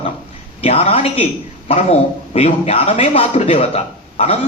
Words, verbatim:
జ్ఞానానికి మనము జ్ఞానమే మాతృదేవత. అనంత